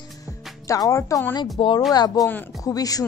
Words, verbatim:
টাওয়ারটা অনেক বড় এবং খুবই সুন্দর।